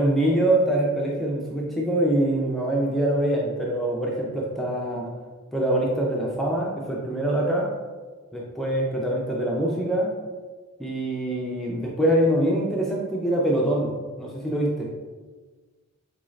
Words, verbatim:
Un niño está en el colegio súper chico y mi mamá y mi tía no veían, pero por ejemplo está Protagonistas de la Fama, que fue el primero de acá, después Protagonistas de la Música y después hay uno bien interesante que era Pelotón, no sé si lo viste.